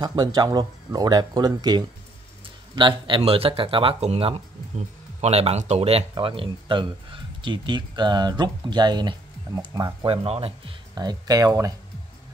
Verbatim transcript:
thắt bên trong luôn, độ đẹp của linh kiện. Đây em mời tất cả các bác cùng ngắm. Con này bản tủ đen, các bác nhìn từ chi tiết uh, rút dây này, một mặt của em nó này, đấy, keo này,